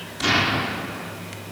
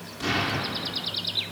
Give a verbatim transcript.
(no speech)